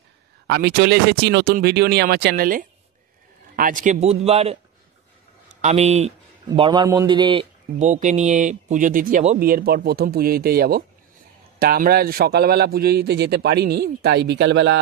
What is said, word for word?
আমি চলে এসেছি নতুন ভিডিও নিয়ে আমার চ্যানেলে। আজকে বুধবার আমি বর্মার মন্দিরে বউকে নিয়ে পুজো দিতে যাব, বিয়ের পর প্রথম পুজো দিতে যাব। তা আমরা সকালবেলা পুজো দিতে যেতে পারিনি, তাই বিকালবেলা